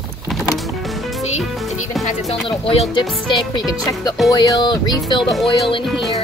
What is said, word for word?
See, it even has its own little oil dipstick where you can check the oil, refill the oil in here.